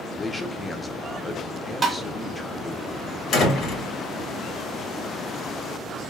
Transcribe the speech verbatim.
They shook hands about it, and soon returned.